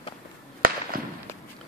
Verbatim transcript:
(no speech)